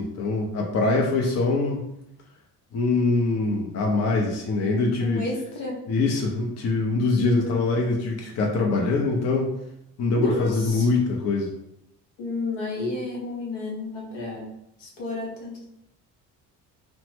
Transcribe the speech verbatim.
Então, a praia foi só um um a mais, assim, né, ainda eu Um tive extra. isso, tive um dos dias eu estava lá, ainda tive que ficar trabalhando, então não deu pra fazer Nossa! muita coisa. Hum, aí é ruim, né, não dá pra explorar tanto.